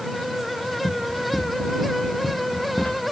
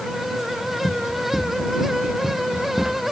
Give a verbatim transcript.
(no speech)